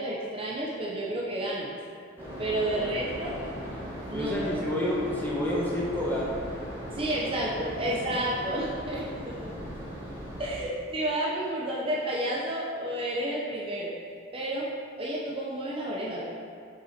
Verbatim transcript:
extraños, pues yo creo que ganas. Pero de resto, no. O sea, que si voy, a, si voy a un circo, gano. Sí, exacto, exacto. Si vas a concursar de payaso, o eres el primero. Pero, oye, ¿tú cómo mueves las orejas?